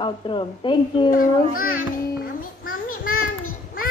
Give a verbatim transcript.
outro. Thank you. Mami, mami, mami.